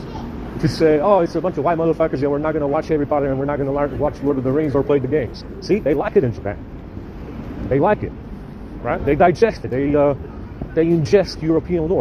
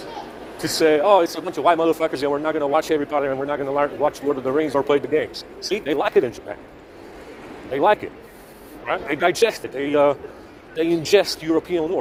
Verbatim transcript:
to say, oh, it's a bunch of white motherfuckers and we're not going to watch Harry Potter and we're not going to watch Lord of the Rings or play the games. See, they like it in Japan. They like it, right? They digest it. They uh, they ingest European lore.